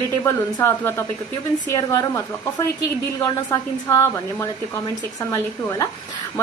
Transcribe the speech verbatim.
Relatable हुन्छ अथवा तपाईको त्यो पनि शेयर गरौँ अथवा कसरी के डिल गर्न सकिन्छ भन्ने मलाई त्यो कमेन्ट सेक्सनमा लेख्नु होला।